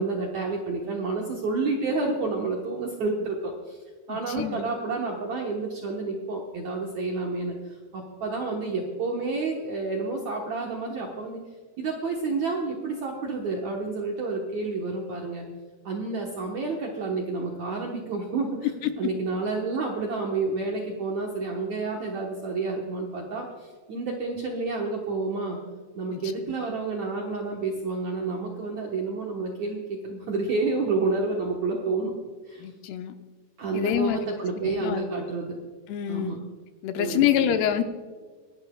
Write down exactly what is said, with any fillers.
வந்து அத டேலி பண்ணிக்கலான்னு மனசு சொல்லிட்டே தான் இருக்கும். நம்மள தூங்க சொல்லிட்டு இருக்கோம். ஆனாலும் நிச்சயமா. தடாப்புடான்னு அப்பதான் எந்திரிச்சு வந்து நிப்போம். ஏதாவது செய்யலாமேன்னு. அப்பதான் வந்து எப்பவுமே அ என்னமோ சாப்பிடாத மாதிரி அப்ப வந்து, "இத போய் செஞ்சா எப்படி சாப்பிடுறது?" அப்படின்னு சொல்லிட்டு ஒரு கேள்வி வரும் பாருங்க. அந்த சமையல் கட்டுல அன்னைக்கு நமக்கு ஆரம்பிக்கும். அன்னைக்கு நாளெல்லாம் அப்படிதான் அமையும். வேலைக்கு போனா சரி அங்கேயாவது ஏதாவது சரியா இருக்குமான்னு பார்த்தா, இந்த டென்ஷன்லயே அங்க போவோமா, நமக்கு எதுக்குல நிச்சயமா. வரவங்க நார்மலா தான் பேசுவாங்க. ஆனா நமக்கு வந்து அது என்னமோ நம்மள கேள்வி கேட்கிற மாதிரியே ஒரு உணர்வு நமக்குள்ள தோணும். நிச்சயமா. அந்த இதே மாரி கோவத்த கொண்டு போய் பிரச்சனைகள் அங்க வந்து காட்டுறது. ம். ஆமா. இந்த சொல்லுங்க. பிரச்சனைகள் இத வந்து